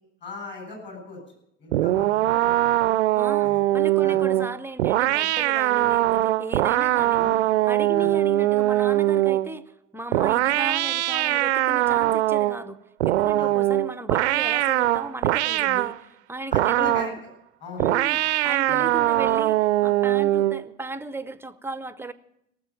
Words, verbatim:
హాయిగా పడుకోవచ్చు ఇంట్లో. ఆ! మళ్ళీ కొన్ని కొన్ని సార్లు ఏంటంటే బట్టలు గానీ, లేకపోతే ఏదైనా కానీ అడిగినయి అడిగినట్టుగా మా నాన్నగారికైతే మా అమ్మ ఇది కావాలి, అది కావాలి వెతుక్కునే ఛాన్స్ ఇచ్చేది కాదు. ఎందుకంటే ఒక్కోసారి మనం బట్టలు ఎలా సదురుతామో మనకే తెలిసిద్ది. ఆయనకి చాలా తెలీదు. కరెక్ట్. అవును. ఆయన తెలియకుండా వెళ్ళి ఆ ప్యాంటు ద ప్యాంటుల దగ్గర చొక్కాలు అట్లా